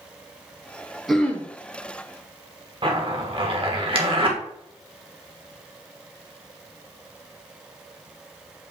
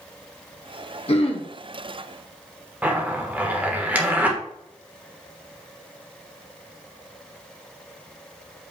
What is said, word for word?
(no speech)